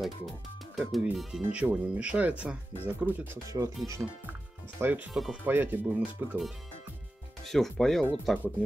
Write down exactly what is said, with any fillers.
Так его. Как вы видите, ничего не мешается, не закрутится, все отлично. Остается только впаять и будем испытывать. Все впаял, вот так вот.